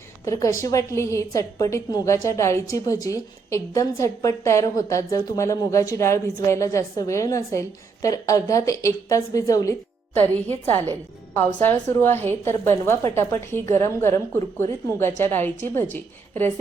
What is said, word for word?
तर कशी वाटली ही चटपटीत मुगाच्या डाळीची भजी? एकदम झटपट तयार होतात. जर तुम्हाला मुगाची डाळ भिजवायला जास्त वेळ नसेल तर अर्धा ते एक तास भिजवलीत तरीही चालेल. पावसाळा सुरू आहे तर बनवा पटापट ही गरम गरम कुरकुरीत मुगाच्या डाळीची भजी. रेसिपी